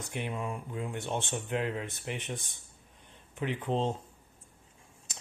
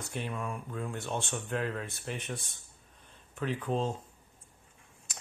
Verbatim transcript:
This game room is also very, very spacious. Pretty cool.